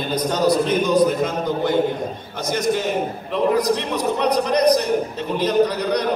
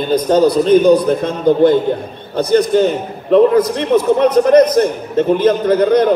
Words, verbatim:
en Estados Unidos, dejando huella. Así es que lo recibimos como él se merece, de Julián Guerrero.